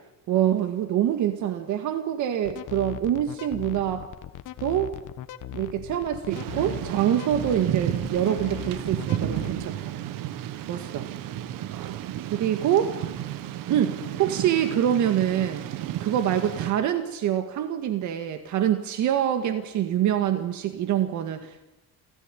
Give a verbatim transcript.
와 이거 너무 괜찮은데? 한국의 그런 음식 문화도 이렇게 체험할 수 있고 장소도 인제 여러 군데 볼 수 있으니까 너무 괜찮다. 좋았어. 그리고 음 혹시 그러면은 그거 말고 다른 지역 한국인데 다른 지역에 혹시 유명한 음식 이런 거는